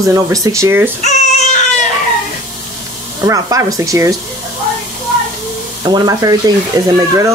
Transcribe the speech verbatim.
in over six years. Around five or six years. And one of my favorite things is in McGriddle.